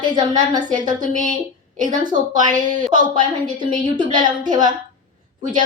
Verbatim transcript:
ते जमणार नसेल तर तुम्ही एकदम सोपा आणि सोपा उपाय म्हणजे तुम्ही यूट्यूबला लावून ठेवा. पूजा